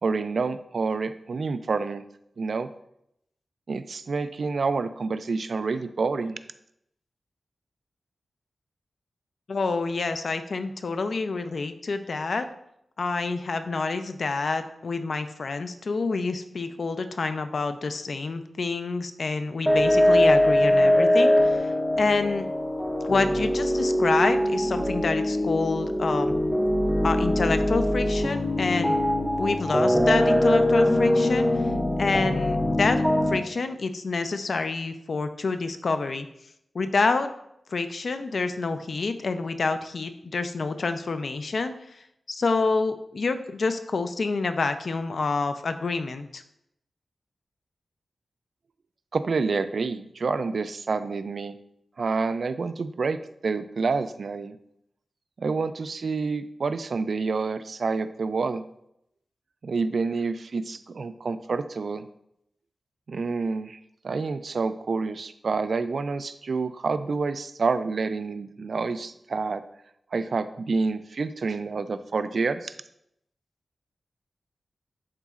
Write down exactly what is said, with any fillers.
or in non or uninformed, you know. It's making our conversation really boring. Oh, yes, I can totally relate to that. I have noticed that with my friends too. We speak all the time about the same things and we basically agree on everything. And what you just described is something that is called um, uh, intellectual friction, and we've lost that intellectual friction, and that friction is necessary for true discovery. Without friction, there's no heat, and without heat, there's no transformation. So you're just coasting in a vacuum of agreement. Completely agree. You are understanding me. And I want to break the glass, Nadia. I want to see what is on the other side of the wall, even if it's uncomfortable. Mm, I am so curious, but I want to ask you, how do I start letting in the noise that I have been filtering out of for years?